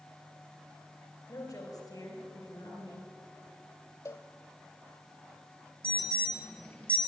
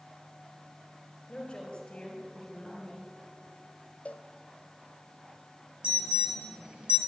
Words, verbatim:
No jokes, dear. We do not mean.